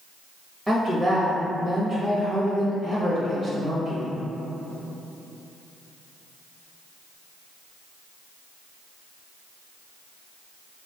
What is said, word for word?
After that, men tried harder than ever to catch the monkey.